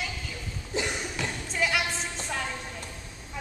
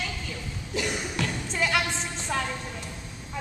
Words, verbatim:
Thank you. Today I'm excited today.